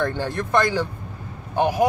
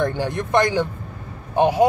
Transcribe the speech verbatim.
Right now, you're fighting a, a whole